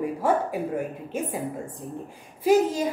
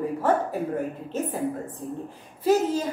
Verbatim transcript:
बहुत एम्ब्रॉयडरी के सैंपल्स लेंगे। फिर ये